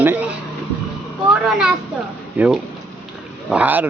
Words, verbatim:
કોરો નાસ્તો એવું બહાર